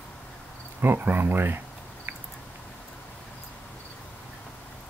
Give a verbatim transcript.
Oh, wrong way.